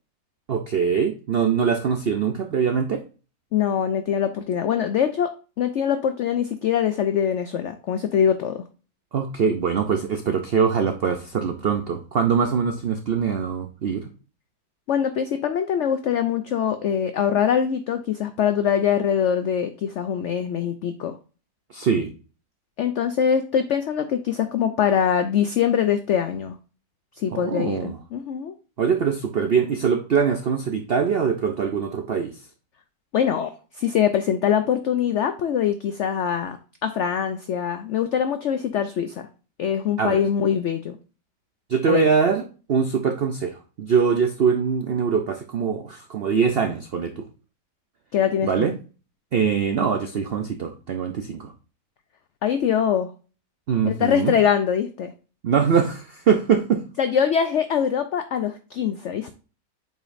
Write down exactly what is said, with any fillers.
Ok, ¿no, no la has conocido nunca previamente? No, no he tenido la oportunidad. Bueno, de hecho, no he tenido la oportunidad ni siquiera de salir de Venezuela. Con eso te digo todo. Ok, bueno, pues espero que ojalá puedas hacerlo pronto. ¿Cuándo más o menos tienes planeado ir? Bueno, principalmente me gustaría mucho eh, ahorrar alguito, quizás para durar ya alrededor de quizás un mes, mes y pico. Sí. Entonces estoy pensando que quizás como para diciembre de este año, sí podría ir. Oh. Ujú. Oye, pero súper bien. ¿Y solo planeas conocer Italia o de pronto algún otro país? Bueno, si se me presenta la oportunidad, puedo ir quizás a, a Francia. Me gustaría mucho visitar Suiza. Es un A ver, país muy bello. yo te voy a Además. dar un súper consejo. Yo ya estuve en, en Europa hace como, como diez años, ponle tú, ¿Qué edad tienes tú? ¿vale? Eh, no, yo estoy jovencito, tengo veinticinco. Ay, Dios. Me estás Ujú. restregando, ¿viste? No, no. O sea, yo viajé a Europa a los quince, ¿viste?